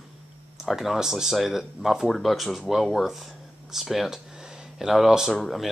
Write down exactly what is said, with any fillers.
I can honestly say that my forty bucks was well worth spent. And I would also, I mean,